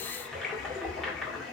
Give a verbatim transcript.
(no speech)